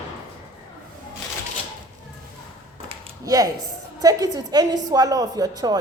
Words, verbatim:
Yes, take it with any swallow of your choice.